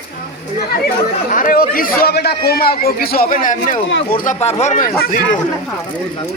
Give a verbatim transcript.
আরে ও কিছু হবে না, কমাও, ও কিছু হবে না, এমনি ওর যা পারফরমেন্স জিরো।